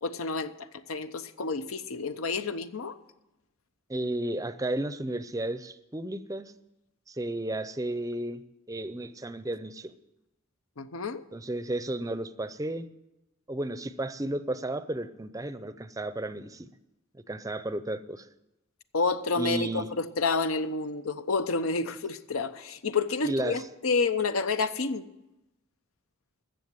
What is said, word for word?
ocho noventa, ¿cachai? Entonces es como difícil. ¿En tu país es lo mismo? Eh, acá en las universidades públicas se hace eh, un examen de admisión. Ujú. Entonces esos no los pasé, o bueno, sí, pas- sí los pasaba, pero el puntaje no me alcanzaba para medicina, me alcanzaba para otras cosas. Otro médico Y, frustrado en el mundo, otro médico frustrado. ¿Y por qué no y las, estudiaste una carrera afín?